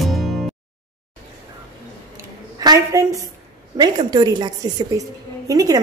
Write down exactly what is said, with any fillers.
Hi friends, welcome to Relax Recipes. இன்னைக்கு